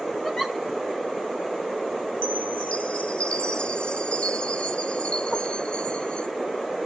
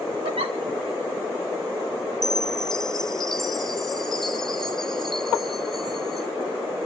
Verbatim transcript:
(no speech)